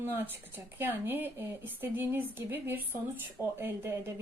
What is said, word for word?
çıkacak. Yani e, istediğiniz gibi bir sonuç o elde edebilirsiniz.